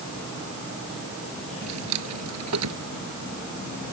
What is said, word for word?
(no speech)